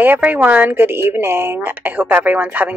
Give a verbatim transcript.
Hey everyone, good evening. I hope everyone's having